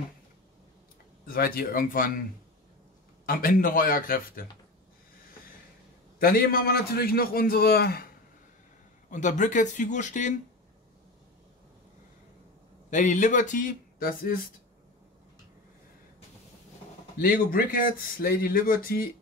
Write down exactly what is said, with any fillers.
seid ihr irgendwann am Ende eurer Kräfte. Daneben haben wir natürlich noch unsere unser Brickheads Figur stehen. Lady Liberty, das ist Lego Brickheads Lady Liberty